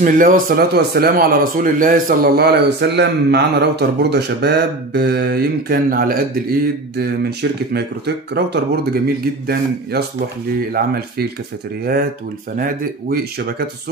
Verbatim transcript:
بسم الله والصلاة والسلام على رسول الله صلى الله عليه وسلم. معانا راوتر بورد يا شباب، يمكن على قد الايد من شركة مايكروتك. راوتر بورد جميل جدا يصلح للعمل في الكافيتريات والفنادق والشبكات الصغيرة.